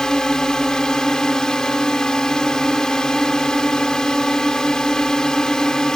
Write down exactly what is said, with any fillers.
(no speech)